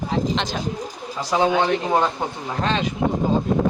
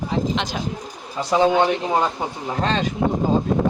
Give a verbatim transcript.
আচ্ছা, আসসালামু আলাইকুম ওয়া রাহমাতুল্লাহ। হ্যাঁ, সুন্দর তো হবে।